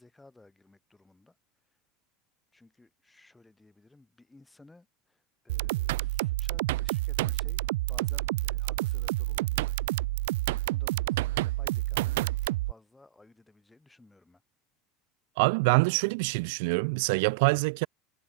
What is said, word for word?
zeka da girmek durumunda. Çünkü şöyle diyebilirim, bir insanı e, suça teşvik eden şey bazen e, haklı sebepler olabiliyor. Bunu da yapay zekanın çok fazla ayırt edebileceğini düşünmüyorum ben. Abi ben de şöyle bir şey düşünüyorum. Mesela yapay zeka